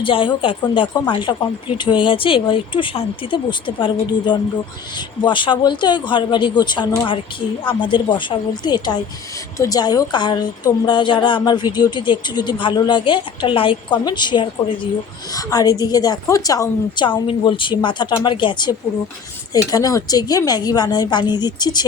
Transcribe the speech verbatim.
যাই হোক, এখন দেখো মালটা কমপ্লিট হয়ে গেছে। এবার একটু শান্তিতে বসতে পারবো দুদণ্ড। বসা বলতে ওই ঘর বাড়ি গোছানো আর কি, আমাদের বসা বলতে এটাই। তো যাই হোক, আর তোমরা যারা আমার ভিডিওটি দেখছো যদি ভালো লাগে একটা লাইক কমেন্ট শেয়ার করে দিও। আর এদিকে দেখো চাউ চাউমিন বলছি, মাথাটা আমার গেছে পুরো। এখানে হচ্ছে গিয়ে ম্যাগি বানাই বানিয়ে দিচ্ছি।